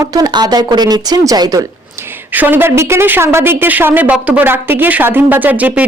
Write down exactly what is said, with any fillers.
সমর্থন আদায় করে নিচ্ছেন জাইদুল। শনিবার বিকেলে সাংবাদিকদের সামনে বক্তব্য রাখতে গিয়ে স্বাধীনবাজার জিপির